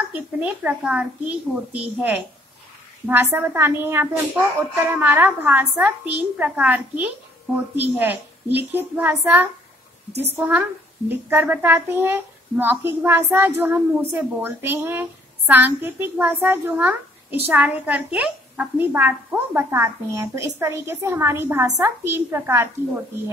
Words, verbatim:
कितने प्रकार की होती है? भाषा बतानी है यहाँ पे हमको। उत्तर है हमारा भाषा तीन प्रकार की होती है। लिखित भाषा जिसको हम लिखकर बताते हैं, मौखिक भाषा जो हम मुंह से बोलते हैं, सांकेतिक भाषा जो हम इशारे करके अपनी बात को बताते हैं। तो इस तरीके से हमारी भाषा तीन प्रकार की होती है।